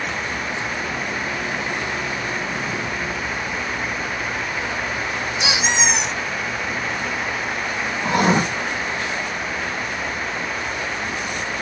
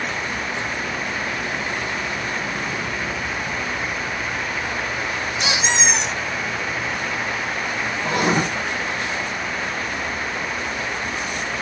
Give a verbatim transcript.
(no speech)